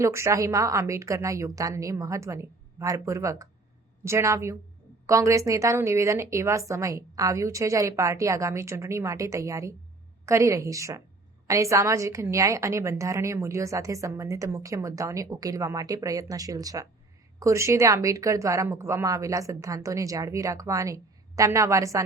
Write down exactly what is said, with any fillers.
લોકશાહીમાં આંબેડકરના યોગદાનને મહત્વને ભારપૂર્વક જણાવ્યું. કોંગ્રેસ નેતાનું નિવેદન એવા સમયે આવ્યું છે જ્યારે પાર્ટી આગામી ચૂંટણી માટે તૈયારી કરી રહી છે અને સામાજિક ન્યાય અને બંધારણીય મૂલ્યો સાથે સંબંધિત મુખ્ય મુદ્દાઓને ઉકેલવા માટે પ્રયત્નશીલ છે. ખુરશીદે આંબેડકર દ્વારા મૂકવામાં આવેલા સિદ્ધાંતોને જાળવી રાખવા અને તેમના વારસાને